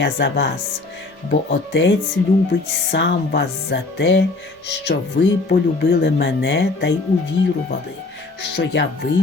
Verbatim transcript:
Я за вас, бо Отець любить сам вас за те, що ви полюбили мене та й увірували, що я ви